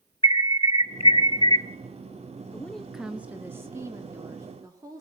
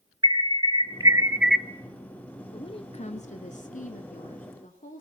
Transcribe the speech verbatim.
When it comes to this scheme of yours, the whole